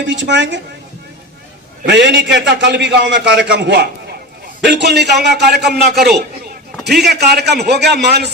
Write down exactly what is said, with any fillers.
बीच में आएंगे। मैं ये नहीं कहता कल भी गांव में कार्यक्रम हुआ, बिल्कुल नहीं कहूंगा कार्यक्रम ना करो, ठीक है कार्यक्रम हो गया मान